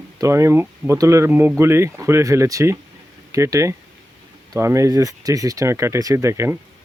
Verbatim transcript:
তো আমি বোতলের মুখগুলি খুলে ফেলেছি কেটে। তো আমি এই যে যে সিস্টেমে কেটেছি দেখেন।